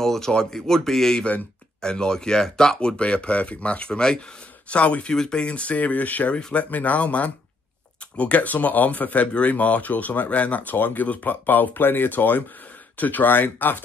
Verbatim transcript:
all the time. It would be even. And, like, yeah, that would be a perfect match for me. So, if you was being serious, Sheriff, let me know, man. We'll get something on for February, March or something around that time. Give us both plenty of time to train after